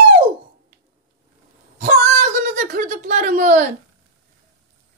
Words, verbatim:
Ağzınızı kırdıklarımın.